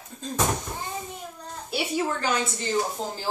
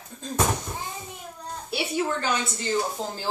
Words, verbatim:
If you were going to do a full meal